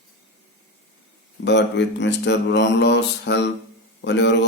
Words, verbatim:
But with Mister Brownlow's help, Oliver